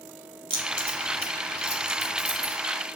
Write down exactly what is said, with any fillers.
(no speech)